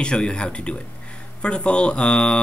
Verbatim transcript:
show you how to do it. First of all, uh,